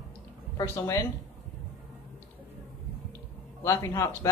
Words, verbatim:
Personal win. Laughing Hawks back.